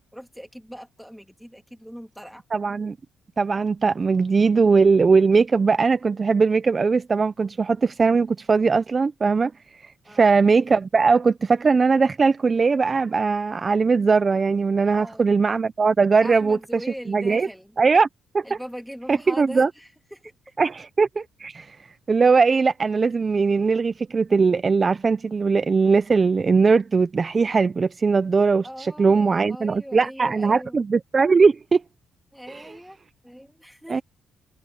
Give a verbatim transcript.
رحتي اكيد بقى بطقم جديد، اكيد لونه مطرقع. طبعا. طبعا طقم جديد وال... والميك اب بقى، انا كنت بحب الميك اب قوي، بس طبعا ما كنتش بحط في ثانوي، ما كنتش فاضيه اصلا، فاهمه؟ اه. فميك اب بقى، وكنت فاكره ان انا داخله الكليه بقى ابقى عالمه ذره يعني، وان انا اه. هدخل المعمل واقعد اجرب احمد واكتشف زويل حاجات. داخل. ايوه. البابا جه البابا حاضر. بالظبط. اللي هو ايه، لا انا لازم يعني نلغي فكره ال- اللي عارفه انت ال- الناس ال- النيرد والدحيحه اللي بيبقوا لابسين نظاره وشكلهم اه معين، فانا قلت ايوه لا ايوه انا ايوه. هدخل بستايلي. ايوه ايوه.